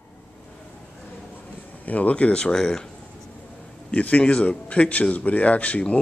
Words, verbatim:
You know, look at this right here. You think these are pictures, but they actually move.